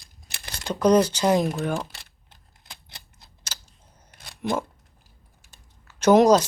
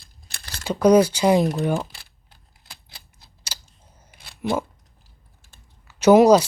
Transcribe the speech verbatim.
초콜릿 차량이고요. 뭐 좋은 것 같습니다.